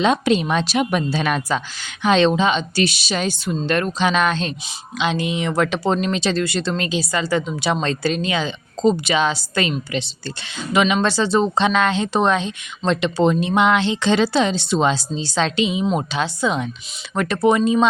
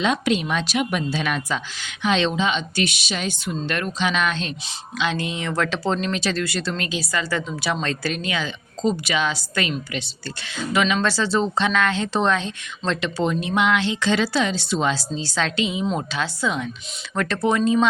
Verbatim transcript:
प्रेमाच्या बंधनाचा. हा एवढा अतिशय सुंदर उखाणा आहे आणि वटपौर्णिमेच्या दिवशी तुम्ही घेसाल तर तुमच्या मैत्रिणी खूप जास्त इम्प्रेस होतील. दोन नंबरचा जो उखाणा आहे तो आहे वटपौर्णिमा आहे खरं तर सुवासनीसाठी मोठा सण. वटपौर्णिमा